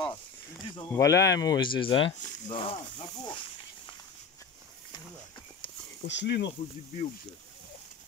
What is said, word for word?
Валяем его здесь, да? Да. Пошли нахуй, дебил, блядь.